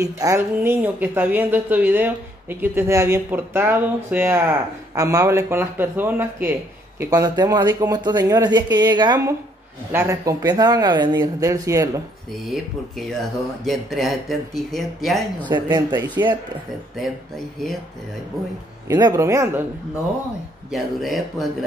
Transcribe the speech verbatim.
algún niño que está viendo este video, es que usted sea bien portado, sea amable con las personas, que, que cuando estemos así como estos señores, días que llegamos, las recompensas van a venir del cielo. Sí, porque yo ya entré a setenta y siete años. setenta y siete. setenta y siete, ahí voy. ¿Y no es bromeando? No, ya duré pues.